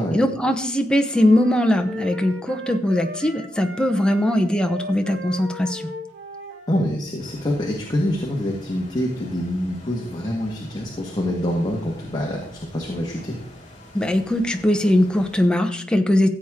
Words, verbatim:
Et donc, anticiper ces moments-là avec une courte pause active, ça peut vraiment aider à retrouver ta concentration. Non, mais c'est c'est top et tu connais justement des activités, peut-être des mini-pauses vraiment efficaces pour se remettre dans le bain quand, bah, la concentration va chuter? Bah écoute, tu peux essayer une courte marche, quelques